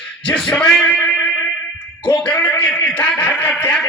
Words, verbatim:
जिस समय गोकर्ण के पिता घर का त्याग